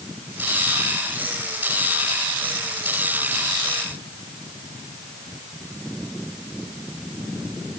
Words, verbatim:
(no speech)